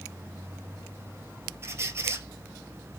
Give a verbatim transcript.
(no speech)